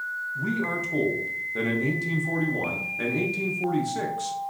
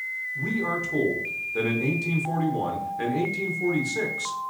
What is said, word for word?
We are told that in eighteen forty-one and eighteen forty-six,